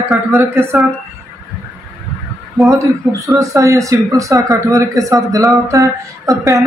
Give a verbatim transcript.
cutwork के साथ, बहुत ही खूबसूरत सा ये सिंपल सा कटवर्क के साथ गला होता है और पहन